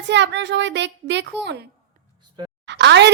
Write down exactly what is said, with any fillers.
আছে আপনারা সবাই দেখুন। আরে